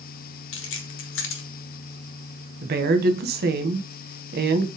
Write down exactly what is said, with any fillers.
The bear did the same, and